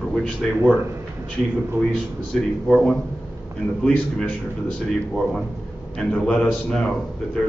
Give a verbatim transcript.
for which they work, the Chief of Police for the City of Portland and the Police Commissioner for the City of Portland, and to let us know that there